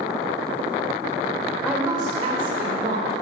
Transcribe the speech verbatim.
I must ask you why.